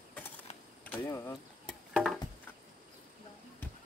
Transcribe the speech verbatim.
Thấy mà.